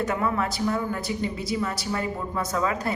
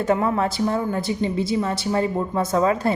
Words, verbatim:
તમામ માછીમારો નજીકની બીજી માછીમારી બોટમાં સવાર થઈને